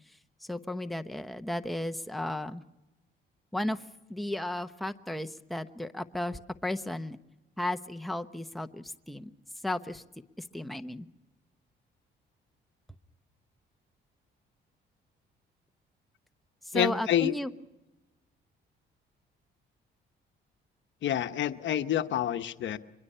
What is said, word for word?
So for me, that uh, that is uh, one of the uh, factors that there, a, pers- a person has a healthy self-esteem. Self-esteem, I mean. So And uh, can I you? Yeah, and I do acknowledge that.